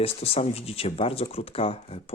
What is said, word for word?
Jest to, sami widzicie, bardzo krótka